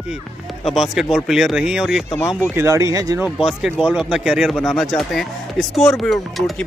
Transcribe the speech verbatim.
की basketball player रही हैं और ये तमाम वो खिलाड़ी हैं जिन्होंने बास्केटबॉल में अपना कैरियर बनाना चाहते हैं। स्कोर बोर्ड की